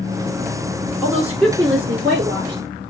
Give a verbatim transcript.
Although scrupulously whitewashed,